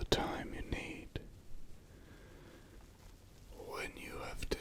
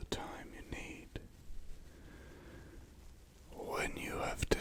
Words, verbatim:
the time you need when you have